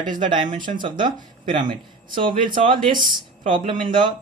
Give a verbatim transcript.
That is the dimensions of the pyramid. So we'll solve this problem in the